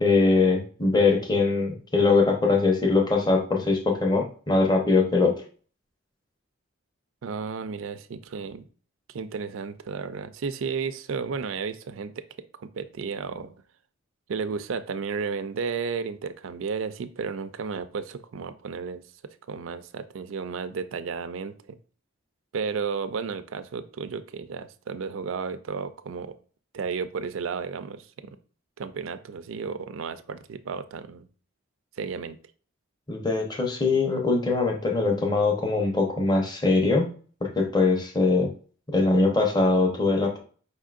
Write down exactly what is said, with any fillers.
eh, ver quién, quién logra, por así decirlo, pasar por seis Pokémon más rápido que el otro. Ah, mira, sí que, qué interesante, la verdad. Sí, sí, he visto, bueno, he visto gente que competía o que le gusta también revender, intercambiar y así, pero nunca me he puesto como a ponerles así como más atención, más detalladamente. Pero bueno, el caso tuyo que ya has tal vez jugado y todo, ¿cómo te ha ido por ese lado, digamos, en campeonatos así o no has participado tan seriamente? De hecho, sí, últimamente me lo he tomado como un poco más serio, porque pues eh, el año pasado tuve la